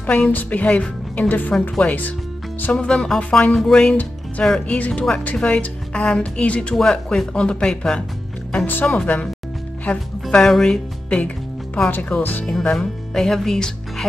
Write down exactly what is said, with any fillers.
paints behave in different ways. Some of them are fine-grained, they're easy to activate and easy to work with on the paper, and some of them have very big particles in them. They have these